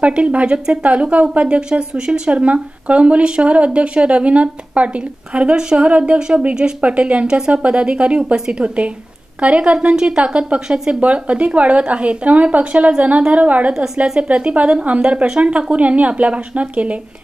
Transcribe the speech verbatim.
पाटील, भाजपचे तालुका उपाध्यक्ष सुशील शर्मा, कळंबोली शहर अध्यक्ष रविनाथ पाटील, खारघर शहर अध्यक्ष ब्रिजेश पटेल यांच्यासह पदाधिकारी उपस्थित होते। कार्यकर्त्यांची ताकद पक्षाचे बळ अधिक वाढवत आहे, त्यामुळे पक्षाला जनाधार वाढत असल्याचे प्रतिपादन आमदार प्रशांत ठाकूर यांनी आपल्या भाषणात केले।